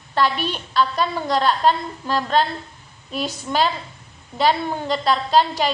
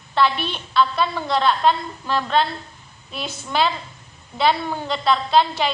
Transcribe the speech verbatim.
tadi akan menggerakkan membran rismer dan menggetarkan cairan